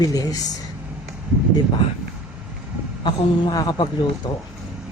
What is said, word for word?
Bilis, di ba? Akong makakapagluto